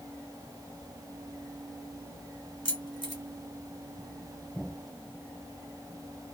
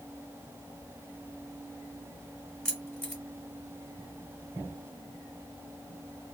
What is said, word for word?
(no speech)